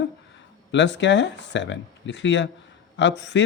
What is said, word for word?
Plus क्या है seven लिख लिया। अब फिर